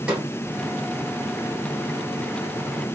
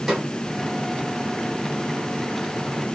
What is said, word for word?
(no speech)